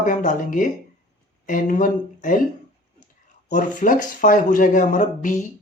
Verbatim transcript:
पे हम डालेंगे एन वन एल और फ्लक्स फाई हो जाएगा हमारा बी